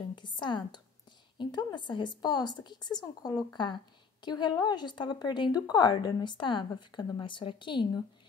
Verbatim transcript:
esbranquiçado? Então, nessa resposta, o que, que vocês vão colocar? Que o relógio estava perdendo corda, não estava? Ficando mais fraquinho?